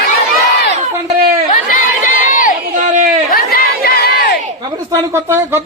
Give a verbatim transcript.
కబ్రస్థాన్ కొత్త